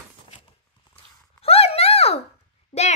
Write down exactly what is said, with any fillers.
Oh no! There.